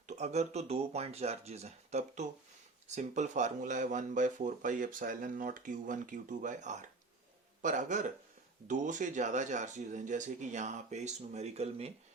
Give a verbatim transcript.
तो अगर तो दो पॉइंट चार्जेस हैं तब तो सिंपल फार्मूला है one by four pi epsilon not Q one Q to bye are. पर अगर दो से ज़्यादा चार्जेस हैं, जैसे कि यहाँ पे इस न्यूमेरिकल में